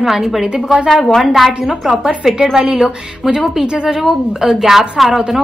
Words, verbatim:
बनवानी पड़ी थी because I want that you know proper fitted वाली लुक। मुझे वो पीछे से जो वो गैप्स आ रहा होता है ना